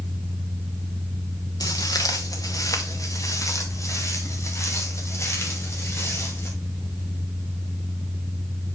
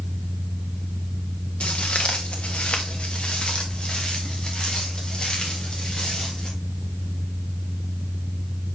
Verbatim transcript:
(no speech)